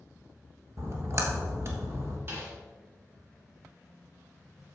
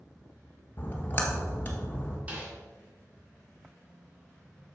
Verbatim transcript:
(no speech)